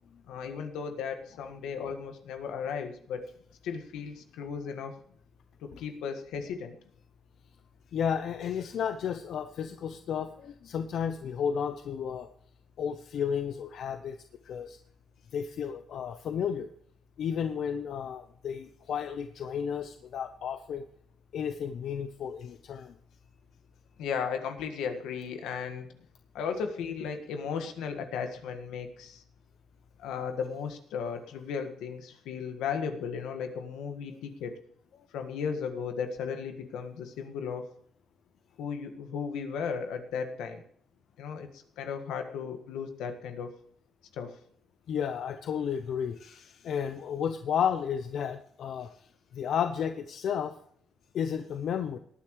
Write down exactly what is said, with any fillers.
uh, even though that someday almost never arrives, but still feels close enough to keep us hesitant. Yeah, and, and it's not just uh, physical stuff. Sometimes we hold on to uh, old feelings or habits because they feel uh, familiar, even when uh, they quietly drain us without offering anything meaningful in return. Yeah, I completely agree. And I also feel like emotional attachment makes uh, the most uh, trivial things feel valuable, you know, like a movie ticket from years ago that suddenly becomes a symbol of who you who we were at that time. You know, it's kind of hard to lose that kind of stuff. Yeah, I totally agree. And what's wild is that uh, the object itself isn't the memory.